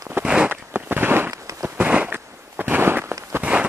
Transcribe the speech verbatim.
(no speech)